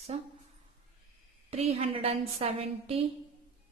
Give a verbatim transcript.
three hundred seventy